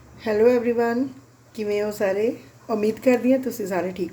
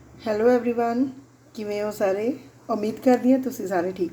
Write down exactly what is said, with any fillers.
Hello everyone, ਕਿਵੇਂ ਹੋ ਸਾਰੇ। ਉਮੀਦ ਕਰਦੀ ਹਾਂ ਤੁਸੀਂ ਸਾਰੇ ਠੀਕ